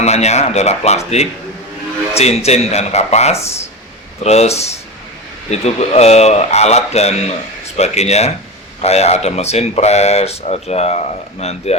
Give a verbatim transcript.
Makanannya adalah plastik, cincin dan kapas, terus itu eh, alat dan sebagainya, kayak ada mesin pres, ada nanti